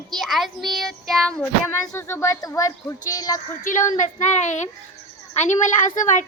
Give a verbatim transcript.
की आज मी त्या मोठ्या माणसासोबत वर खुर्चीला खुर्ची लावून बसणार आहे आणि मला असं वाट